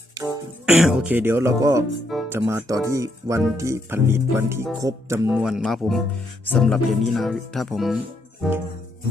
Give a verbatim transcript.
โอเคเดี๋ยวเราก็จะมาต่อที่วันที่ผลิตวันที่ครบจำนวนนะผมสำหรับเหรียญนี้นะถ้าผม